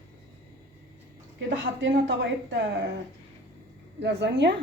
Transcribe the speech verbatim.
كده حطينا طبقه لازانيا